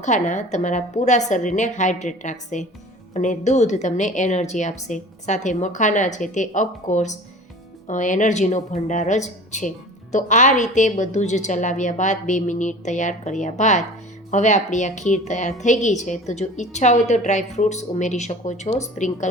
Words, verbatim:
મખાના તમારા પૂરા શરીરને હાઇડ્રેટ રાખશે અને દૂધ તમને એનર્જી આપશે. સાથે મખાના છે તે ઓફકોર્સ એનર્જીનો ભંડાર જ છે. તો આ રીતે બધું જ ચલાવ્યા બાદ બે મિનિટ તૈયાર કર્યા બાદ હવે આપણી આ ખીર તૈયાર થઈ ગઈ છે. તો જો ઈચ્છા હોય તો ડ્રાય ફ્રૂટ્સ ઉમેરી શકો છો, સ્પ્રિંકલ